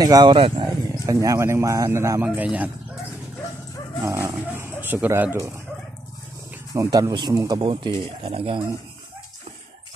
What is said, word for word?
Kaurat, ay, kanyaman yung maano naman ganyan. Uh, sigurado. Nung talbos mong kabuti, talagang